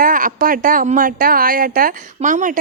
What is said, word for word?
அப்பாட்ட, அம்மாட்ட, ஆயாட்ட, மாமாட்ட